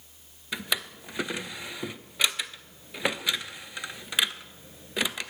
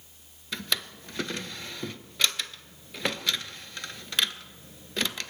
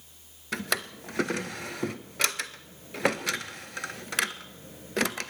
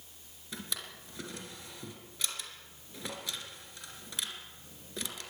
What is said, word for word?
(no speech)